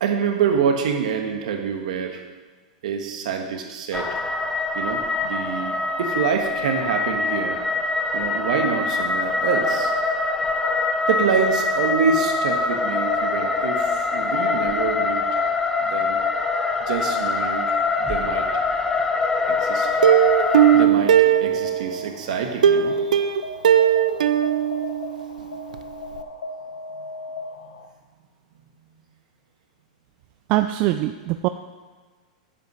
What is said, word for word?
I remember watching an interview where a scientist said, you know, the if life can happen here, you know, why not somewhere else? That line's always stuck with me, even if we never meet them. Just knowing they might exist, they might exist is exciting, you know. Absolutely. The po-